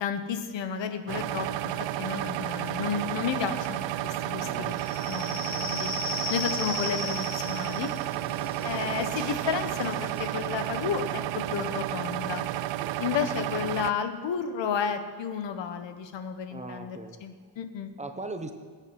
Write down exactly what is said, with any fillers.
Tantissime, magari pure troppo, infatti non non non mi piacciono questi gusti no, infatti noi facciamo quelle tradizionali. Ehm, si differenziano perché quella a ragù è proprio rotonda, invece quella al burro è più un ovale, diciamo per Ah, okay. intenderci. Mh-mh. A quale ho vis